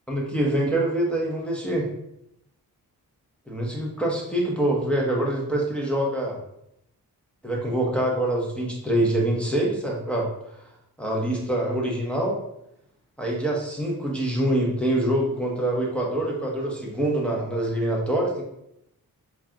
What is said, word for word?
Ando aqui a ver, quero ver daí, vamos ver se. Pelo menos se classifica, pô. Ver, agora parece que ele joga. Ele vai convocar agora os vinte e três, dia vinte e seis, a, a, a lista original. Aí dia cinco de junho tem o jogo contra o Equador. O Equador é o segundo na- nas eliminatórias.